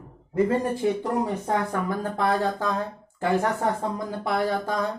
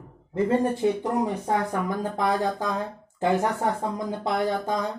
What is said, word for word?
विभिन्न क्षेत्रों में सह संबंध पाया जाता है। कैसा सह संबंध पाया जाता है?